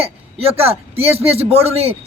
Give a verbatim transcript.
ఈ యొక్క టీఎస్పీఎస్సీ బోర్డుని